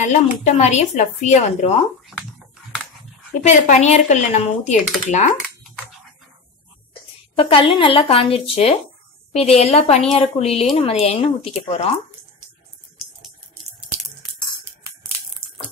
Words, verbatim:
நல்லா முட்டை மாதிரியே ஃப்ளஃபியா வந்துரும். இப்போ இத பனியாரக்கல்ல நம்ம ஊத்தி எடுத்துக்கலாம். இப்ப கல்லு நல்லா காஞ்சிருச்சு. இப்போ இது எல்லா பனியார குழியிலயும் நம்ம எண்ணெய் ஊத்திக்க போறோம்.